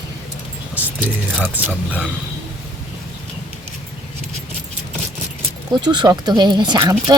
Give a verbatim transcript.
আস্তে, হাত সাবধান। প্রচুর শক্ত হয়ে গেছে আম তো।